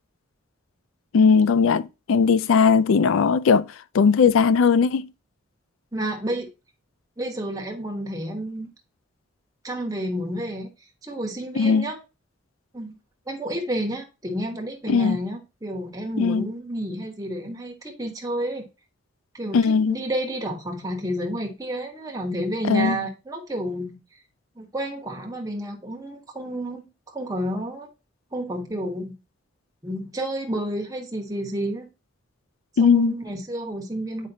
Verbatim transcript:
Ừ, công nhận em đi xa thì nó kiểu tốn thời gian hơn ấy. Mà bây bây giờ là em còn thấy em chăm về muốn về ấy. Chứ hồi sinh Ừ, viên nhá, ừ, em cũng ít về nhá, tính em vẫn ít về ừ, nhà nhá, kiểu em ừ, muốn nghỉ hay gì đấy em hay thích đi chơi ấy, kiểu ừ, thích đi đây đi đó khám phá thế giới ngoài kia ấy, nên là cảm thấy về ờ, nhà nó kiểu quen quá, mà về nhà cũng không không có không có kiểu chơi bời hay gì gì gì ấy. ừ. Xong ngày xưa hồi sinh viên